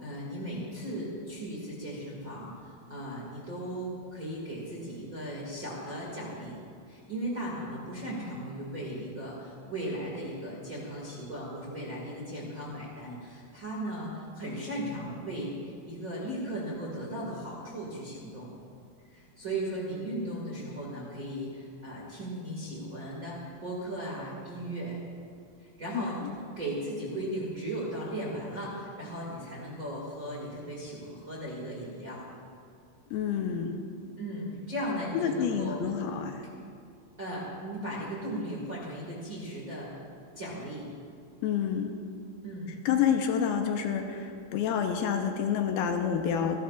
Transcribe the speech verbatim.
呃，你每次去一次健身房，呃，你都可以给自己一个小的奖励，因为大脑呢不擅长于为一个未来的一个健康习惯或是未来的一个健康买单，它呢很擅长为一个立刻能够得到的好处去行动。所以说，你运动的时候呢，可以呃听你喜欢的播客啊、音乐，然后给自己规定，只有到练完了，然后你才能够喝你特别喜欢喝的一个饮料。嗯嗯，这样呢，你才能够很好哎。呃，你把这个动力换成一个计时的奖励。嗯嗯，刚才你说到就是不要一下子定那么大的目标，